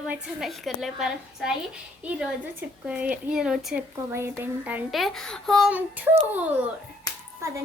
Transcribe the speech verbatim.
My channel పరచాయి ఈరోజు చెప్పుకో ఈరోజు చెప్పుకోబోయేది ఏంటంటే హోమ్ టూర్.